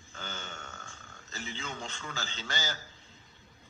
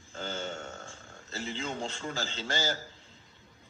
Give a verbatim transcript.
اللي اليوم وفرونا الحماية